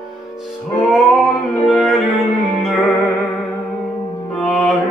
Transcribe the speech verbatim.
설레는 내